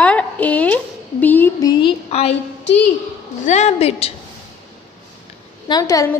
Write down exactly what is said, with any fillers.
R A B B I T, rabbit. Now tell me